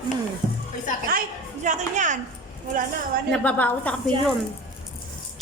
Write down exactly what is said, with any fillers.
Hmm. Ay, sa akin. Ay, sa akin yan. Wala na. Wala. Nababaw sa kapilyon.